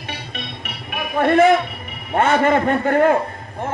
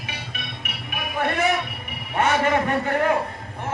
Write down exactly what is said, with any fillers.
पहिलो उहाँबाट फोन गर्यो